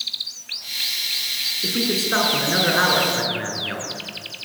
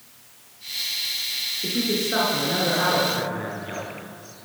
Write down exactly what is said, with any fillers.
If we could stop in another hour, said Matthew,